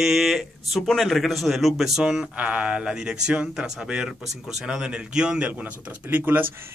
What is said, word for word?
Eh, supone el regreso de Luc Besson a la dirección tras haber pues incursionado en el guión de algunas otras películas